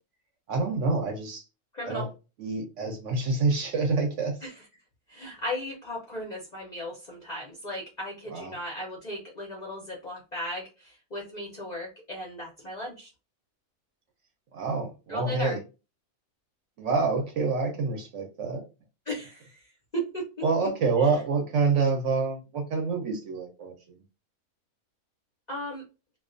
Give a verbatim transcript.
I don't know, I just I don't Criminal. eat as much as I should, I guess. I eat popcorn as my meals sometimes, like, I kid you Wow. not, I will take, like, a little Ziploc bag with me to work, and that's my lunch. Wow. Girl Well, dinner. hey. Wow, okay, well, I can respect that. Well, okay, what what kind of, uh what kind of movies do you like watching? Um